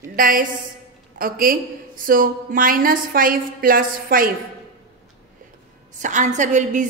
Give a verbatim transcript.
dice. Okay, so minus five plus five. So answer will be